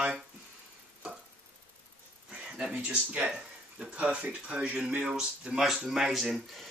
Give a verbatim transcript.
Let me just get the perfect Persian meals, the most amazing